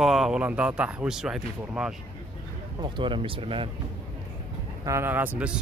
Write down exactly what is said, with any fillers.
هولندا طاح وش واحد الفورماج وقت ورا ميسرمان انا غاسم بس